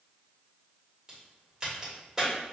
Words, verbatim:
(no speech)